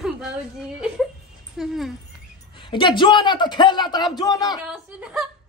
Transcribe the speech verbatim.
भाऊजी क्या जो ना तो खेल रहा था अब जो ना